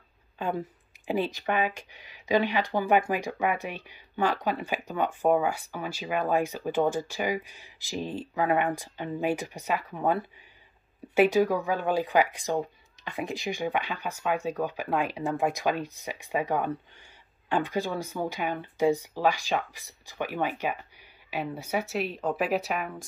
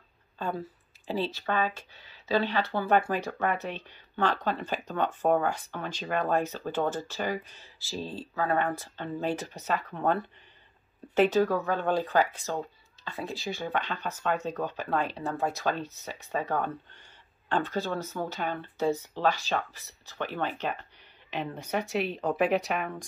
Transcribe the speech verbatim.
um, in each bag. They only had one bag made up ready. Mark went and picked them up for us, and when she realised that we'd ordered two, she ran around and made up a second one. They do go really, really quick, so I think it's usually about half past five they go up at night, and then by twenty to six they're gone. And because we're in a small town, there's less shops to what you might get in the city or bigger towns.